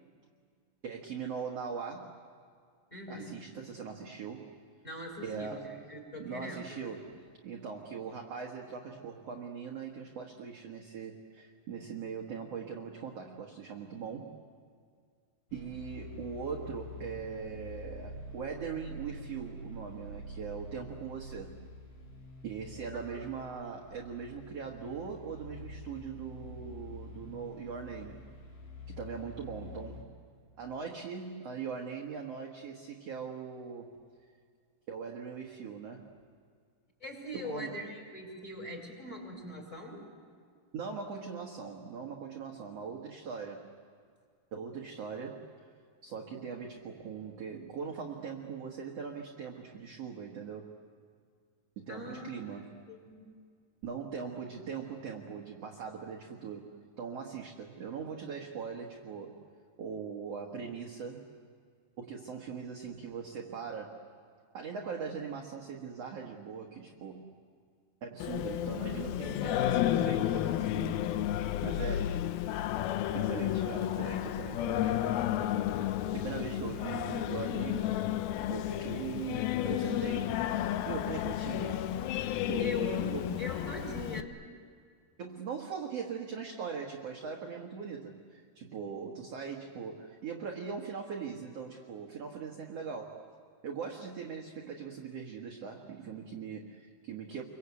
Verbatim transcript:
que é Kimi no Na wa. Uhum. Assista, se você não assistiu. Não assisti, é, eu tô não assistiu. Então, que o rapaz ele troca de corpo com a menina e tem uns plot twists nesse, nesse meio tempo aí que eu não vou te contar, que o plot twist é muito bom. E o outro é Weathering with You, o nome, né? Que é O Tempo com Você. E esse é da mesma. É do mesmo criador ou do mesmo estúdio do, do No Your Name, que também é muito bom. Então, anote a Your Name e anote esse que é o. que é o Weathering with You, né? Esse Weathering with You é tipo uma continuação? Não é uma continuação, não é uma continuação, é uma outra história. É outra história, só que tem a ver, tipo, com... Quando eu falo tempo com você, é literalmente tempo, tipo, de chuva, entendeu? De tempo ah. de clima. Não tempo de tempo, tempo, de passado, presente e futuro. Então assista. Eu não vou te dar spoiler, tipo, ou a premissa, porque são filmes, assim, que você para... Além da qualidade da animação ser bizarra de boa, que tipo, é absurda, então, mas é excelente, primeira vez que eu vi esse episódio, eu eu não tinha. Eu não falo que reflete na história, tipo, a história pra mim é muito bonita. Tipo, tu sai, tipo, e é um final feliz, então, tipo, o final feliz é sempre legal. Eu gosto de ter minhas expectativas subvergidas, tá? Tem filme que me, que me que